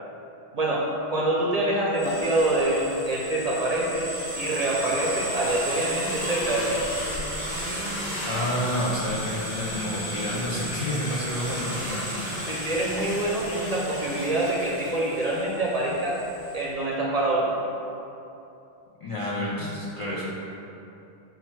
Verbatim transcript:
Bueno, cuando tú te alejas demasiado de él, él desaparece y reaparece aleatoriamente cerca de ti. Ah, o sea, que está como mirándose aquí demasiado bueno. Si si eres muy bueno, tienes la posibilidad de que el tipo literalmente aparezca en donde estás parado tú. Ya, a ver, entonces, claro, eso.